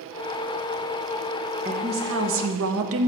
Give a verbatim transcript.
At whose house you robbed and